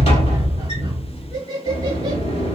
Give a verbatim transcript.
(no speech)